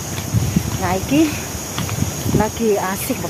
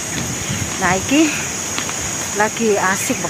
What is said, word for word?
Nah iki lagi asik